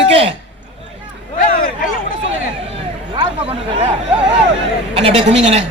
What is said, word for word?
அண்ணா அப்படியே குமிங்கண்ணே.